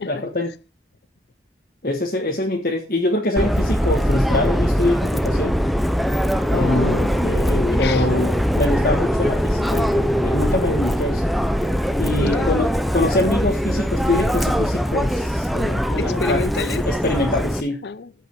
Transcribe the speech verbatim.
La fruta. Ese, ese, ese es mi interés. Y yo creo que soy un físico frustrado, no estudio computación. Pero me gustaba mucho la física. Nunca me gustó eso. Y cono- conocí amigos físicos, estudié físico siempre. Experimental. Experimental, sí.